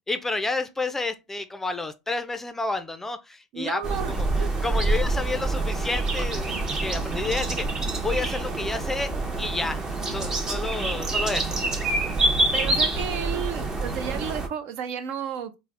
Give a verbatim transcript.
Y pero ya después, este, como a los tres meses me abandonó, y ya, pues, ¡No! como como yo ya sabía lo suficiente, que aprendí de él, dije: "Voy a hacer lo que ya sé y ya". So solo solo eso. Pero, o sea, que él, o sea, ya lo dejó, o sea, ya no